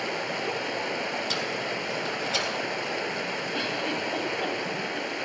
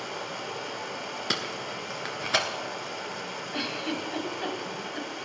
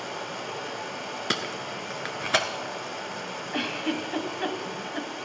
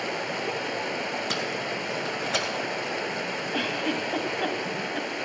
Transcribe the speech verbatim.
(no speech)